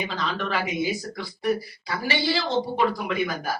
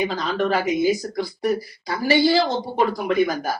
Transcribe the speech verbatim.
தேவன் ஆண்டவராக இயேசு கிறிஸ்து தன்னையே ஒப்பு கொடுக்கும்படி வந்தார்.